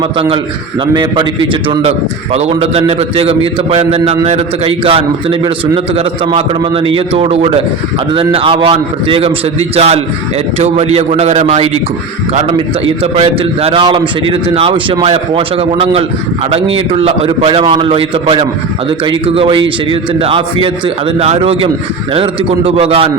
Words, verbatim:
തങ്ങൾ നമ്മെ പഠിപ്പിച്ചിട്ടുണ്ട്. അതുകൊണ്ട് തന്നെ പ്രത്യേകം ഈത്തപ്പഴം തന്നെ അന്നേരത്ത് കഴിക്കാൻ മുത്തുനബിയുടെ സുന്നത്ത് കരസ്ഥമാക്കണമെന്ന നിയ്യത്തോടുകൂടെ അത് തന്നെ ആവാൻ പ്രത്യേകം ശ്രദ്ധിച്ചാൽ ഏറ്റവും വലിയ ഗുണകരമായിരിക്കും. കാരണം ഇത്ത ഈത്തപ്പഴത്തിൽ ധാരാളം ശരീരത്തിന് ആവശ്യമായ പോഷക ഗുണങ്ങൾ അടങ്ങിയിട്ടുള്ള ഒരു പഴമാണല്ലോ ഈത്തപ്പഴം. അത് കഴിക്കുക വഴി ശരീരത്തിൻ്റെ ആഫിയത്ത്, അതിൻ്റെ ആരോഗ്യം നിലനിർത്തി കൊണ്ടുപോകാൻ